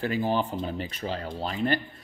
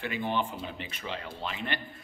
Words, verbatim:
fitting off. I'm going to make sure I align it